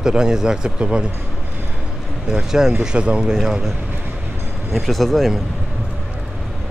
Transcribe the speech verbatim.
Teraz nie zaakceptowali. Ja chciałem dłuższe zamówienia, ale nie przesadzajmy.